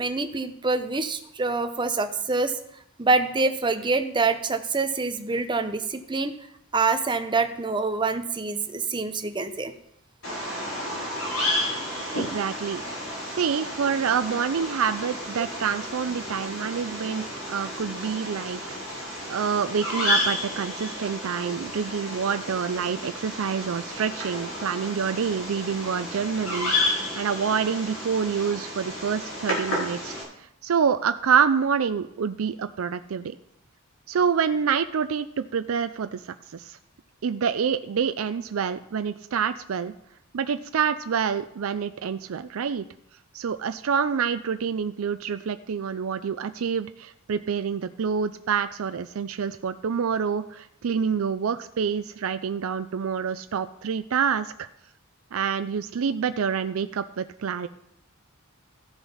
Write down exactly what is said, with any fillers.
Many people wish uh, for success, but they forget that success is built on discipline, hours, and that no one sees, seems, we can say. Exactly. See, for uh, morning habits that transform the time management uh, could be like uh, waking up at a consistent time, drinking water, light exercise or stretching, planning your day, reading or journaling, and avoiding the phone use for the first thirty minutes. So, a calm morning would be a productive day. So, when night rotate to prepare for the success. If the a- day ends well when it starts well, but it starts well when it ends well, right? So, a strong night routine includes reflecting on what you achieved, preparing the clothes, bags, or essentials for tomorrow, cleaning your workspace, writing down tomorrow's top three tasks, and you sleep better and wake up with clarity.